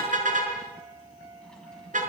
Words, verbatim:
(no speech)